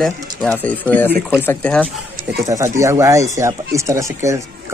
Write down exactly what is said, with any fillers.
यहाँ से इसको ऐसे खोल सकते हैं। ये कुछ ऐसा दिया हुआ है, इसे आप इस तरह से